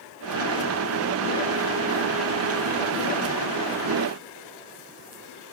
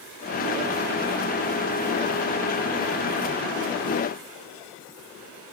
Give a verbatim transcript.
(no speech)